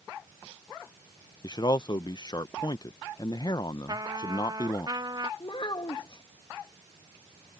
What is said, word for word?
They should also be sharp-pointed, and the hair on them should not be long.